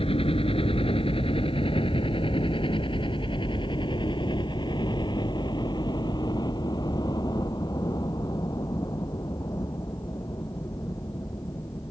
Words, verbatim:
(no speech)